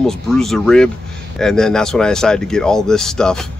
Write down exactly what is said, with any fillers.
almost bruised a rib. And then that's when I decided to get all this stuff